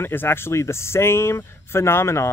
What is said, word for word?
is actually the same phenomenon